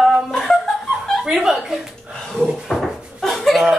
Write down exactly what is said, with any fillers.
Um, read a book. uh,